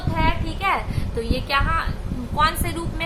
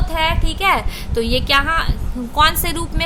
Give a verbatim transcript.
है, ठीक है। तो ये क्या कौन से रूप में